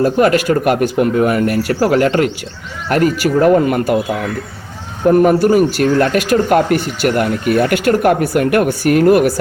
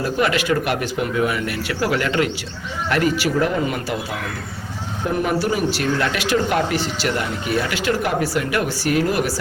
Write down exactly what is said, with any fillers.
వాళ్ళకు attested copies పంపివ్వండి అని చెప్పి ఒక లెటర్ ఇచ్చారు. అది ఇచ్చి కూడా వన్ మంత్ అవుతా ఉంది. వన్ మంత్ నుంచి వీళ్ళు అటెస్టెడ్ కాపీస్ ఇచ్చేదానికి, అటెస్టెడ్ కాపీస్ అంటే ఒక సీలు ఒక